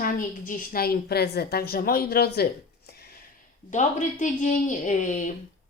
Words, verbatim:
zapraszanie gdzieś na imprezę. Także moi drodzy, dobry tydzień,